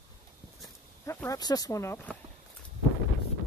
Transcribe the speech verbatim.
That wraps this one up.